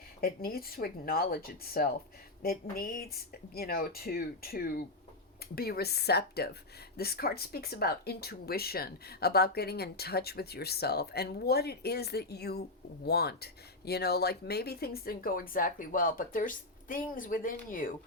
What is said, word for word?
It needs to acknowledge itself. It needs, you know, to to be receptive. This card speaks about intuition, about getting in touch with yourself and what it is that you want. You know, like maybe things didn't go exactly well, but there's things within you